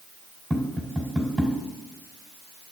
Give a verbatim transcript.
(no speech)